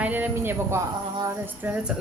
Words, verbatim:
finally मी हे बघा restaurant